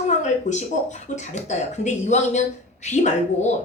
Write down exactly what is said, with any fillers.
상황을 보시고 아이고 잘했다요. 근데 이왕이면 귀 말고